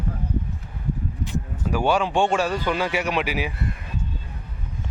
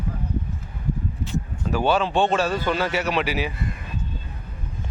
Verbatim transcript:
அந்த ஓரம் போகக்கூடாது சொன்னால் கேட்க மாட்டேனே.